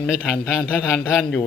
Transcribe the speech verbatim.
ไม่ทันท่านถ้าทันท่านอยู่